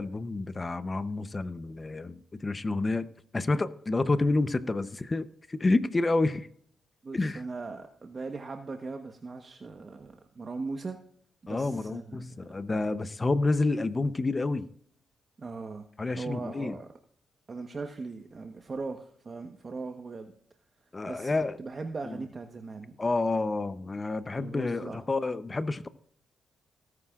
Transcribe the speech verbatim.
الالبوم بتاع مروان موسى ال اتنين وعشرين اغنيه، انا سمعت لغايه دلوقتي منهم سته بس. كتير قوي. بص انا بقالي حبه كده بسمعش آه، مروان موسى. اه بس مروان موسى ده، بس هو منزل الالبوم كبير قوي، اه حوالي عشرين هو اغنيه. هو انا مش عارف ليه يعني فراغ، فاهم، فراغ بجد. اه بس كنت اه بحب اغانيه بتاعت زمان. اه آه، انا بحب بص، لا، عطاء، بحب شطاء.